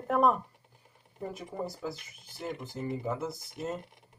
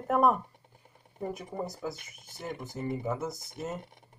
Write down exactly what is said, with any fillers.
até lá. Eu indico uma espécie de cerco sem migadas e